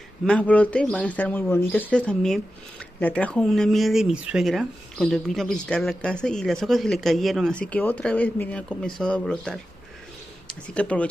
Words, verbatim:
más brote, van a estar muy bonitas. Estas también la trajo una amiga de mi suegra cuando vino a visitar la casa y las hojas se le cayeron, así que otra vez miren, ha comenzado a brotar. Así que aprovecho